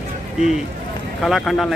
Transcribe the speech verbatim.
ఈ కళాఖండాలను